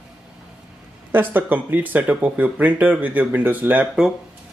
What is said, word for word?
That's the complete setup of your printer with your Windows laptop.